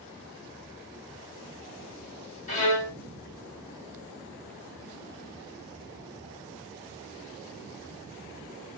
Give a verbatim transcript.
(no speech)